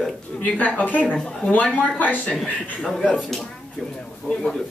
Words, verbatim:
You got, okay then. One more question. No, we got a few more. A few more. We'll, we'll do